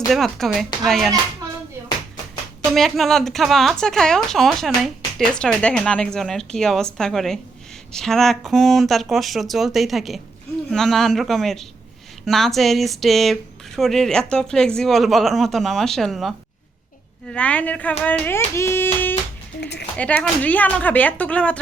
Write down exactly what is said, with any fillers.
দে ভাত খাবে রায়ান তুমি এক নলা খাবা আচ্ছা খায়ও সমস্যা নাই টেস্ট হবে দেখেন আরেকজনের কি অবস্থা করে সারাক্ষণ তার কষ্ট চলতেই থাকে নানান রকমের নাচের স্টেপ শরীর এত ফ্লেক্সিবল বলার মতো না মাশাআল্লাহ রায়ানের খাবার রেডি এটা এখন রিহানও খাবে এতগুলো ভাত